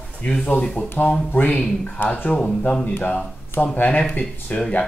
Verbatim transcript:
usually 보통 bring 가져온답니다. some benefits